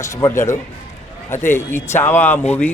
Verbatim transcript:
కష్టపడ్డాడు. అయితే ఈ చావా మూవీ